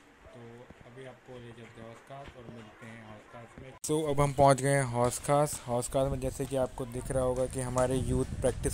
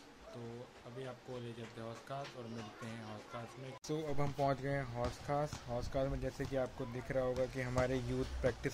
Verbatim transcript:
तो अभी आपको ले चलते हैं हौस खास और मिलते हैं हौस खास में। तो अब हम पहुंच गए हैं हौस खास। हौस खास में जैसे कि आपको दिख रहा होगा कि हमारे यूथ प्रैक्टिस